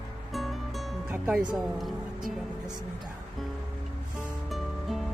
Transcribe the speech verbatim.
가까이서 찍어보겠습니다.